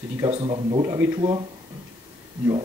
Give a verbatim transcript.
Für die gab es nur noch ein Notabitur. Ja.